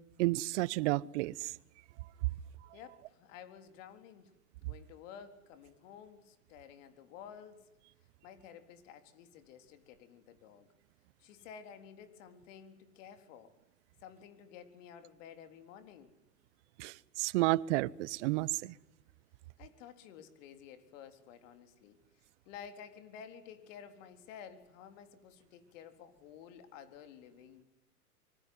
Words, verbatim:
in such a dark place. Yep, I was drowning, going to work, coming home, staring at the walls. My therapist actually suggested getting the dog. She said I needed something to care for, something to get me out of bed every morning. Smart therapist, I must say. I thought she was crazy at first, quite honestly. Like, I can barely take care of myself. How am I supposed to take care of a whole other living?